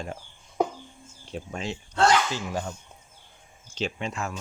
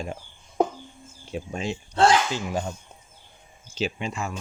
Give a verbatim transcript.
แล้วเก็บไว้ปิ้งนะครับเก็บไม่ทัน